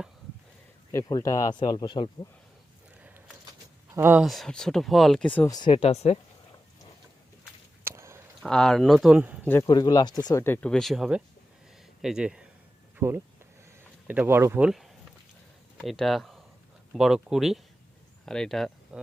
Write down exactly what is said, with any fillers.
এই ফুলটা আছে অল্প স্বল্প, ছোট ফল কিছু সেট আছে। আর নতুন যে কুড়িগুলো আসতেছে ওইটা একটু বেশি হবে। এই যে ফুল, এটা বড় ফুল, এটা বড় কুড়ি, আর এটা